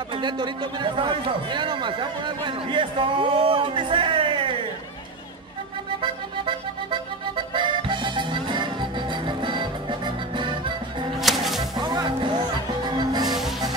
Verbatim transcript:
A perder Torito, mira, mira nomás, se va a poner bueno. Y esto dice...